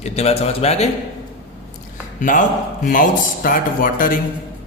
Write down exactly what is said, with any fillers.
इतनी बात समझ में आ गई। Now mouth start watering